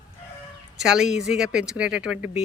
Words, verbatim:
చాలా ఈజీగా పెంచుకునేటటువంటి బీ